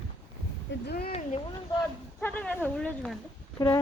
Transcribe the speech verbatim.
눈 오는 거 촬영해서 올려주면 안 돼? 그래.